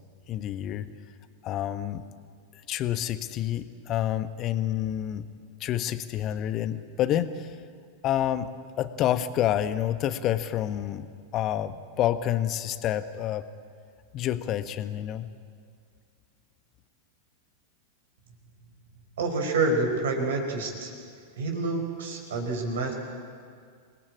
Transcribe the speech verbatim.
in the year. Um, through sixty um, and through sixty hundred and but then um, a tough guy, you know, tough guy from uh, Balkans step uh, Diocletian, you know. Oh, for sure, the pragmatist. He looks at this math